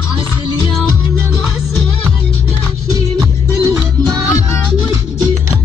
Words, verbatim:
عسل يا عالم عسل.